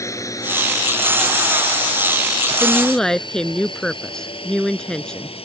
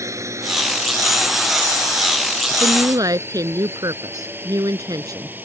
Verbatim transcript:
With a new life came new purpose, new intention.